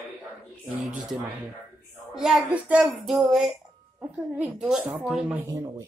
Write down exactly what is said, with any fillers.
And you just did my hair. Yeah, I can still do it. I can do it Stop for putting me. my hand away.